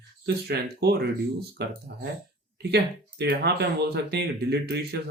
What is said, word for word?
तो स्ट्रेंथ को रिड्यूस करता है। ठीक है, तो यहाँ पे हम बोल सकते हैं डिलीटरीशियस